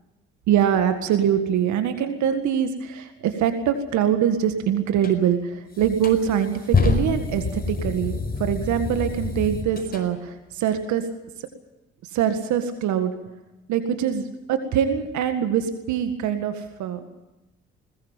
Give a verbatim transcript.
Yeah, absolutely. And I can tell these effect of cloud is just incredible, like both scientifically and aesthetically. For example, I can take this uh, circus circus cloud, like which is a thin and wispy kind of uh,